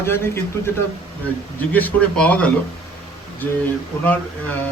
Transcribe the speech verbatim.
যায়নি, কিন্তু যেটা জিজ্ঞেস করে পাওয়া গেল যে ওনার